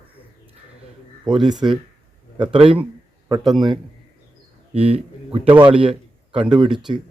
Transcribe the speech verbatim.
police എത്രയും പെട്ടെന്ന് ഈ കുറ്റവാളിയെ കണ്ടുപിടിച്ച്